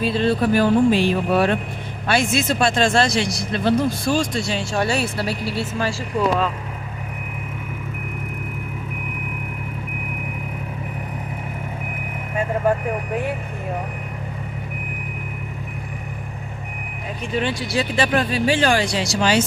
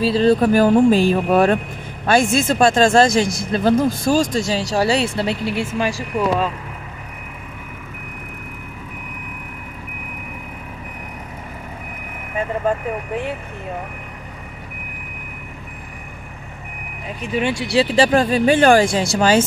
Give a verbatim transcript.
O vidro do caminhão no meio agora. Mas isso pra atrasar, gente, levando um susto, gente. Olha isso, ainda bem que ninguém se machucou, ó. A pedra bateu bem aqui, ó. É que durante o dia que dá pra ver melhor, gente, mas